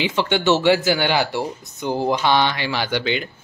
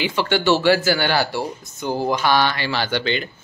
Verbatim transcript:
मी फक्त दोघंच जण राहतो. सो हा आहे माझा बेड.